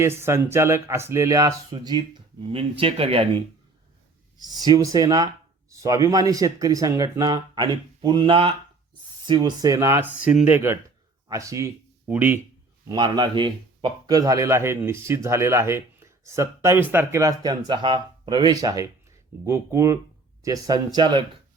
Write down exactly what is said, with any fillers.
संचालक असलेल्या सुजित मिंचेकर यांनी शिवसेना, स्वाभिमानी शेतकरी संघटना आणि पुन्हा शिवसेना शिंदे गट अशी उडी मारणार हे पक्क झालेलं आहे, निश्चित झालेलं आहे। सत्तावीस तारखेला त्यांचा हा प्रवेश आहे। गोकुळचे संचालक